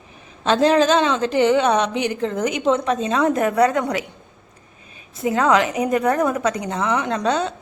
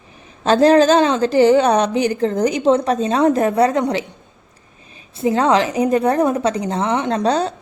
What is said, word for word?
அதனால தான் நான் வந்துட்டு அப்படி இருக்கிறது. இப்போ வந்து பார்த்திங்கன்னா இந்த விரத முறை சரிங்களா, இந்த விரதம் வந்து பார்த்திங்கன்னா நம்ம